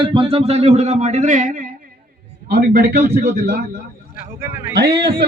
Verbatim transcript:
ಪಂಚಮ ಶಾಲೆ ಹುಡುಗ ಮಾಡಿದ್ರೆ ಅವನಿಗೆ ಮೆಡಿಕಲ್ ಸಿಗೋದಿಲ್ಲ, ಐ ಎ ಎಸ್